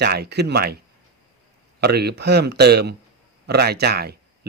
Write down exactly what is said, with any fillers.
จ่ายขึ้นใหม่หรือเพิ่มเติมรายจ่าย